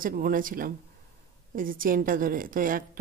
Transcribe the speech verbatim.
বুনেছিলাম এই যে চেনটা ধরে, তো একটা